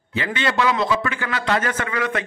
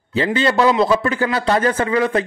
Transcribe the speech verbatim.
NDA బలం ఒకప్పటికన్నా తాజా సర్వేలో తగ్గి